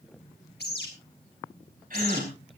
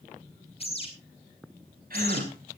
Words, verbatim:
(no speech)